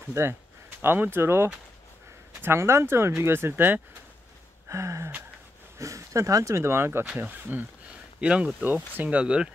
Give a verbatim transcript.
근데 아무쪼록 장단점을 비교했을 때 전 단점이 더 많을 것 같아요. 음, 이런 것도 생각을